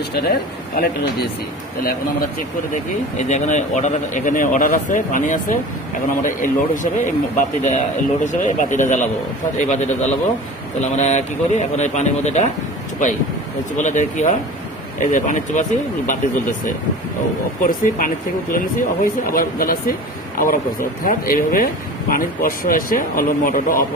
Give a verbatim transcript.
কালেক্টরে দিয়েছি। তাহলে এখন আমরা চেক করে দেখি, এই যে এখানে অর্ডার এখানে অর্ডার আছে, পানি আছে। এখন আমরা এই লোড হিসেবে এই বাতিটা লোড হিসেবে এই বাতিটা জ্বালাবো, অর্থাৎ এই বাতিটা জ্বালাবো। তাহলে আমরা কি করি, এখন এই পানির মধ্যে এটা চুপাই, চুপালে দেখি কি হয়। এই যে পানির চুপাছি, বাতি জ্বলতেছে, অফ করেছি, পানির থেকে তুলে নিয়েছি, অফ হয়েছে, আবার জ্বালাচ্ছি, আবার অফ করেছি। অর্থাৎ এইভাবে পানির স্পর্শ এসে হলো মোটরটা অফ